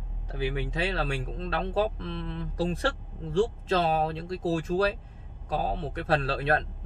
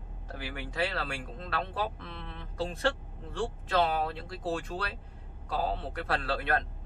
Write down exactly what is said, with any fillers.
Tại vì mình thấy là mình cũng đóng góp công sức giúp cho những cái cô chú ấy có một cái phần lợi nhuận